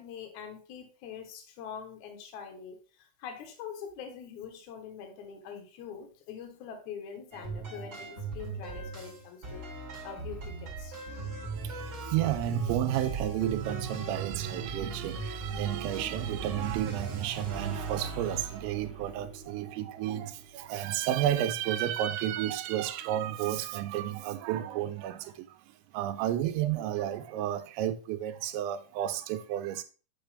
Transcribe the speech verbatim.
acne and keep hair strong and shiny. Hydration also plays a huge role in maintaining a youth, a youthful appearance and preventing skin dryness when it comes to uh, beauty tips. Yeah, and bone health heavily depends on balanced diet rich in calcium, vitamin D, magnesium, and phosphorus. Dairy products, leafy greens, and sunlight exposure contributes to a strong bones, maintaining a good bone density. Uh, early in uh, life, uh, help prevents uh, osteoporosis